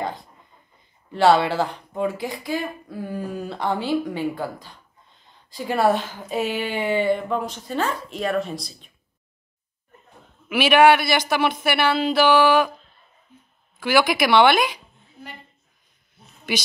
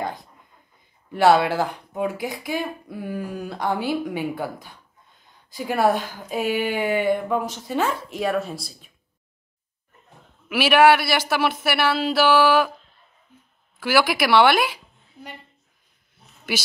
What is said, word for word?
la verdad, porque es que mmm, a mí me encanta. Así que nada, eh, vamos a cenar y ahora os enseño. Mirad, ya estamos cenando. Cuidado que quema, ¿vale?